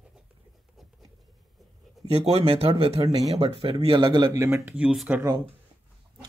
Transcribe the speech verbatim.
ये कोई मेथड वेथड नहीं है, बट फिर भी अलग अलग लिमिट यूज कर रहा हूँ।